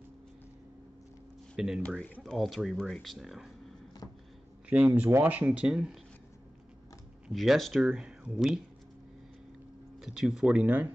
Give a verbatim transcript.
Been in break, all three breaks now. James Washington, Jester Wee to two forty-nine.